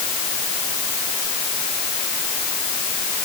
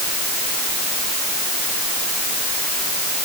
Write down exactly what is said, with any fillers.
(no speech)